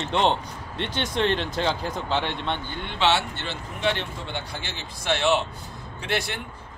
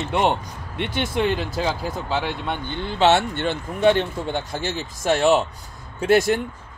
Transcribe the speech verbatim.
도 리치스 오일은 제가 계속 말하지만 일반 이런 둥가리 웅토보다 가격이 비싸요. 그 대신